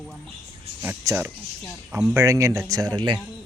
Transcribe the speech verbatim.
അച്ചാർ, അമ്പഴങ്ങേൻ്റെ അച്ചാർ അല്ലേ?